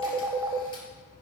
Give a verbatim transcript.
(no speech)